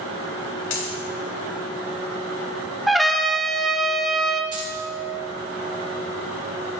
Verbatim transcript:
(no speech)